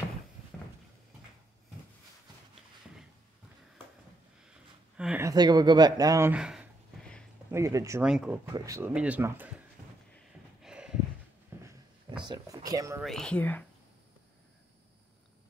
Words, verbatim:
Alright, I think I'm gonna go back down. Let me get a drink real quick, so let me just mount. Set up the camera right here.